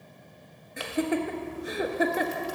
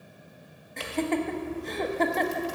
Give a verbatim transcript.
(no speech)